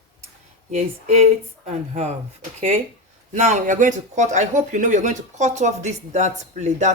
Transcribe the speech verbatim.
Here is eight and a half. Okay, now we are going to cut. I hope you know we are going to cut off this that plate that